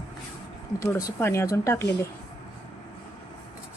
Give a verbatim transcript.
थोडंसं पाणी अजून टाकलेले.